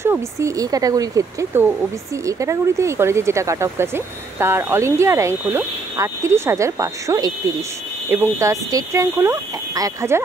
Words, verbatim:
OBC A ক্যাটাগরির ক্ষেত্রে তো ওবিসি এ ক্যাটাগরিতে এই কলেজে যেটা কাট অফ গেছে তার অল ইন্ডিয়া র্যাঙ্ক হলো আটত্রিশ হাজার পাঁচশো একত্রিশ এবং তার স্টেট র্যাঙ্ক হলো এক হাজার